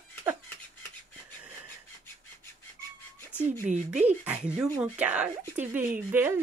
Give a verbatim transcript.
Petit bébé, allô mon cœur, t'es bien belle.